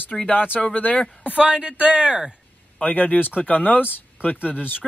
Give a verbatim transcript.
three dots over there, you'll find it there. All you gotta do is click on those, click the description.